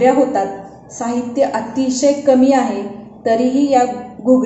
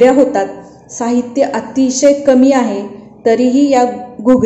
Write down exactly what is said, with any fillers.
होतात. साहित्य अतिशय कमी आहे तरीही या गुगली